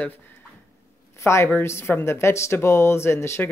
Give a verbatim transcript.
of fibers from the vegetables and the sugar